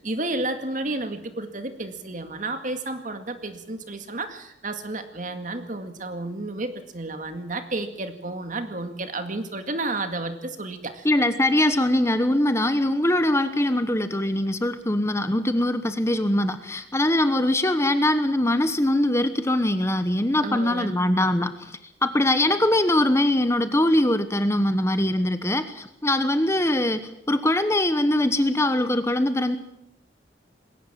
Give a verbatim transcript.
இவ எல்லாத்துக்கு முன்னாடியும் என்ன விட்டு குடுத்தது பெருசு இல்லையாம்மா. நான் பேசாம போனது தான் பெருசுன்னு சொல்லி சொன்னா, நான் சொன்னேன், "வேண்டான்னு தோணுச்சா ஒண்ணுமே பிரச்சனை இல்ல. வந்தா டேக் கேர், போனா டோன்ட் கேர்" அப்படின்னு சொல்லிட்டு நான் அத அவட்ட சொல்லிட்டேன். இல்ல, இல்ல. சரியா சொன்னீங்க. அது உண்மதான். இது உங்களோட வாழ்க்கையில மட்டும் இல்ல தோழி. நீங்க சொல்றது உண்மதான். நூற்றுக்கு நூறு சதவீதம் உண்மதான். அதாவது நம்ம ஒரு விஷயம் வேண்டான்னு வந்து மனசு நொந்து வெறுத்துட்டோம்னு வைங்களேன், அது என்ன பண்ணாலும் அது ஆமாங்க. வேண்டாம் தான். அப்படிதான். எனக்குமே இந்த ஒரு மாரி என்னோட தோழி ஒரு தருணம் அந்த மாரி இருந்திருக்கு. அது வந்து ஒரு குழந்தையை வந்து வச்சுக்கிட்டு அவளுக்கு ஒரு குழந்தை பிறந்து